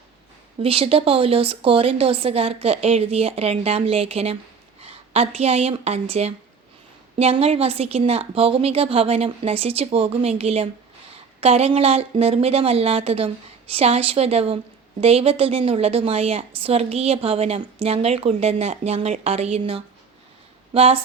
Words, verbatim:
വിശുദ്ധ പൗലോസ് കോറിന്തോസുകാർക്ക് എഴുതിയ രണ്ടാം ലേഖനം, അധ്യായം അഞ്ച്. ഞങ്ങൾ വസിക്കുന്ന ഭൗമിക ഭവനം നശിച്ചു പോകുമെങ്കിലും കരങ്ങളാൽ നിർമ്മിതമല്ലാത്തതും ശാശ്വതവും ദൈവത്തിൽ നിന്നുള്ളതുമായ സ്വർഗീയ ഭവനം ഞങ്ങൾക്കുണ്ടെന്ന് ഞങ്ങൾ അറിയുന്നു. വാസ്തവത്തിൽ